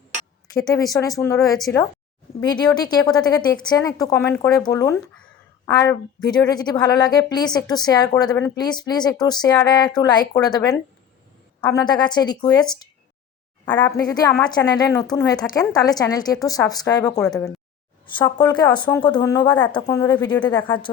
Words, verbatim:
খেতে ভীষণই সুন্দর হয়েছিল। ভিডিওটি কে কোথা থেকে দেখছেন একটু কমেন্ট করে বলুন। আর ভিডিওটি যদি ভালো লাগে প্লিজ একটু শেয়ার করে দেবেন, প্লিজ প্লিজ একটু শেয়ারে একটু লাইক করে দেবেন, আপনাদের কাছে রিকোয়েস্ট। আর আপনি যদি আমার চ্যানেলে নতুন হয়ে থাকেন তাহলে চ্যানেলটি একটু সাবস্ক্রাইবও করে দেবেন। সকলকে অসংখ্য ধন্যবাদ এতক্ষণ ধরে ভিডিওটি দেখার জন্য।